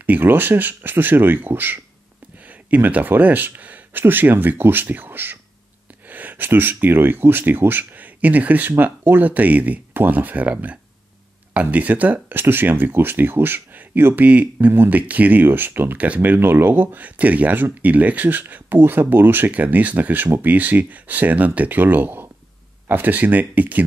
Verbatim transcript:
οι γλώσσες στους ηρωικούς, οι μεταφορές στους ιαμβικούς στίχους. Στους ηρωικούς στίχους είναι χρήσιμα όλα τα είδη που αναφέραμε. Αντίθετα, στους ιαμβικούς στίχους, οι οποίοι μιμούνται κυρίως τον καθημερινό λόγο, ταιριάζουν οι λέξεις που θα μπορούσε κανείς να χρησιμοποιήσει σε έναν τέτοιο λόγο. Αυτές είναι οι